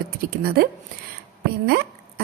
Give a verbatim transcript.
എടുത്തിരിക്കുന്നത്. പിന്നെ